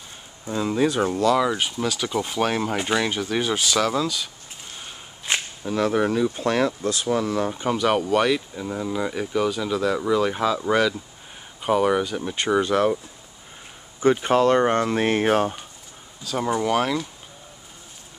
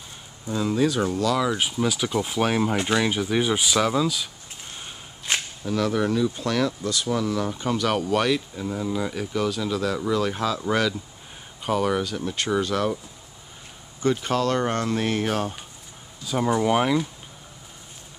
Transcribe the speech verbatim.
And these are large mystical flame hydrangeas. These are sevens. Another new plant. This one uh, comes out white, and then uh, it goes into that really hot red color as it matures out. Good color on the uh, summer wine.